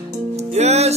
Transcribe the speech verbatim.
Yes.